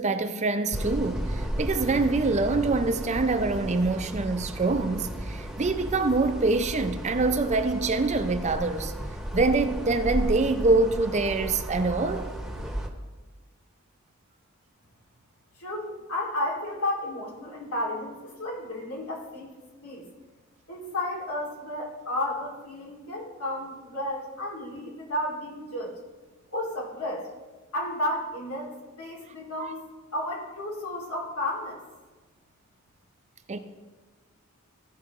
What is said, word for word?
Better friends too. Because when we learn to understand our own emotional storms, we become more patient and also very gentle with others. When they then when they go through theirs and all. True, and I feel that emotional intelligence is like building a safe space inside us where our feeling can come, rest, and leave without being judged or suppressed. And that inner space becomes our true source of calmness.